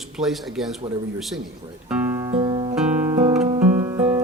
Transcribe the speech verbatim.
place against whatever you're singing, right?